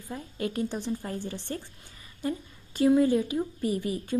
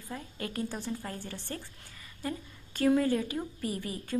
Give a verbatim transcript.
eighteen thousand five hundred six. Then cumulative P V.